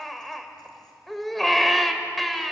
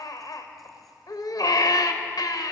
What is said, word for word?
(no speech)